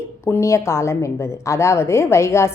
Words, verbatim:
புண்ணிய காலம் என்பது. அதாவது வைகாசி